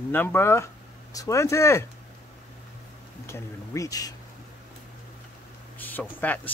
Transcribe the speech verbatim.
Number twenty. You can't even reach. So fat.